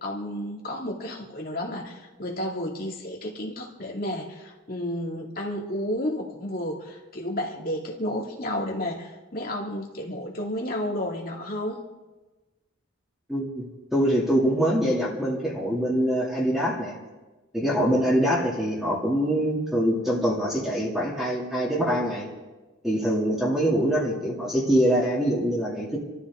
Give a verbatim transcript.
Ông có một cái hội nào đó mà người ta vừa chia sẻ cái kiến thức để mà, ừm, ăn uống và cũng vừa, kiểu, bạn bè kết nối với nhau để mà mấy ông chạy bộ chung với nhau đồ này nọ hông? Ừm, tui thì tui cũng mới gia nhập bên cái hội bên, ơ, Adidas nè, thì cái hội bên Adidas này thì họ cũng thường trong tuần họ sẽ chạy khoảng hai hai tới ba ngày, thì thường là trong mấy cái buổi đó thì, kiểu, họ sẽ chia ra, ví dụ như là ngày thứ